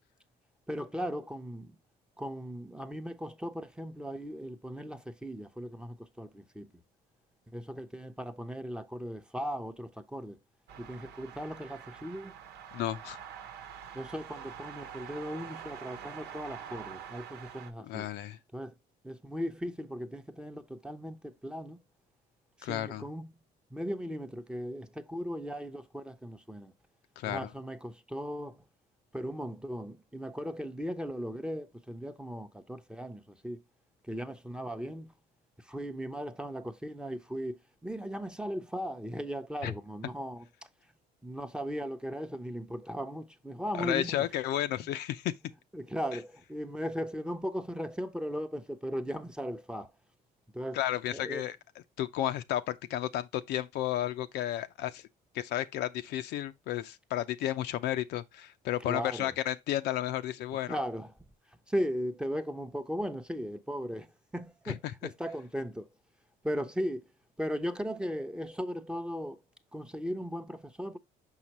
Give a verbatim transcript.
Pero claro, con, con, a mí me costó, por ejemplo, ahí el poner la cejilla, fue lo que más me costó al principio. Eso que tiene para poner el acorde de fa o otros acordes. Y tienes que descubrir, ¿sabes lo que es la cejilla? No. Eso es cuando pones el dedo índice atravesando todas las cuerdas. Hay posiciones así. Vale, Entonces, es muy difícil porque tienes que tenerlo totalmente plano, sin que claro, con un medio milímetro que esté curvo ya hay dos cuerdas que no suenan. Ah, claro. eso me costó, pero un montón. Y me acuerdo que el día que lo logré, pues tendría como catorce años o así, que ya me sonaba bien. Y fui, mi madre estaba en la cocina y fui, mira, ya me sale el fa. Y ella, claro, como no, no sabía lo que era eso, ni le importaba mucho. Me dijo, ah, muy Habrá dicho, "Ah, bien". qué bueno, sí. Y claro, y me decepcionó un poco su reacción, pero luego pensé, pero ya me sale el fa. Entonces, Claro, piensa eh, que tú como has estado practicando tanto tiempo algo que, has- que sabes que era difícil, pues para ti tiene mucho mérito. Pero para una persona claro, que no entienda, a lo mejor dice, bueno, claro. Sí, te ve como un poco, bueno, sí, el pobre está contento. Pero sí, pero yo creo que es sobre todo conseguir un buen profesor,